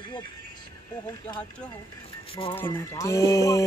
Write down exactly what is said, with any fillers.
Kena ke